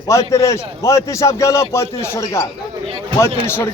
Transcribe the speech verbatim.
পঁয়ত্রিশ পঁয়ত্রিশ সব গেল পঁয়ত্রিশশো টাকা পঁয়ত্রিশশো টাকা